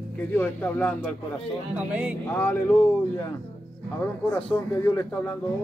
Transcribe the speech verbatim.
que Dios está hablando al corazón. Amén. Aleluya. Habrá un corazón que Dios le está hablando hoy.